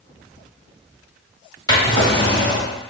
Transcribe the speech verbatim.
(no speech)